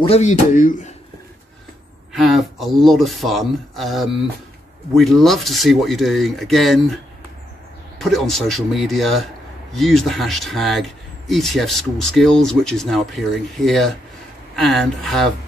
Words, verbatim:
Whatever you do, have a lot of fun. Um, we'd love to see what you're doing. Again, put it on social media, use the hashtag E T F School Skills, which is now appearing here, and have